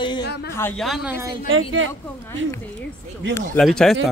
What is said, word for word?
Hayana. Es que... ¿La bicha esta?